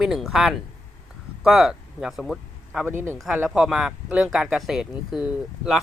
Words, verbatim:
ไปหนึ่งขั้นก็อย่างสมมุติอัพอันนี้หนึ่งขั้นแล้วพอมาเรื่องการเกษตรนี่คือรา